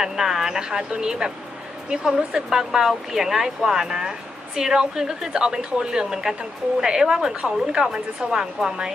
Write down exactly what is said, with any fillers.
หนานะคะตัวนี้แบบมีความรู้สึกบางเบาเกลี่ยง่ายกว่านะสีรองพื้นก็คือจะออกเป็นโทนเหลืองเหมือนกันทั้งคู่แต่เอ๊ะว่าเหมือนของรุ่นเก่ามันจะสว่างกว่าไหม